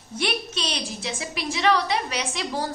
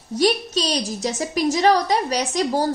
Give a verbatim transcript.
ये केज जैसे पिंजरा होता है वैसे बोन्स